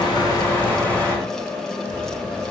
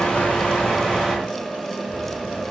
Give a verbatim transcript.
(no speech)